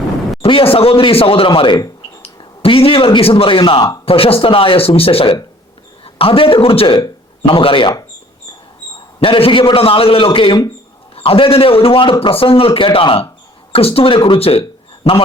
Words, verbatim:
പ്രിയ സഹോദരി സഹോദരന്മാരെ, P G Varghese എന്ന് പറയുന്ന പ്രശസ്തനായ സുവിശേഷകൻ, അദ്ദേഹത്തെ കുറിച്ച് നമുക്കറിയാം. ഞാൻ രക്ഷിക്കപ്പെട്ട നാളുകളിലൊക്കെയും അദ്ദേഹത്തിന്റെ ഒരുപാട് പ്രസംഗങ്ങൾ കേട്ടാണ് ക്രിസ്തുവിനെ കുറിച്ച് നമ്മൾ